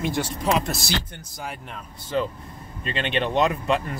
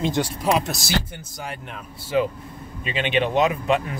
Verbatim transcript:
Let me just pop a seat inside now. So you're going to get a lot of buttons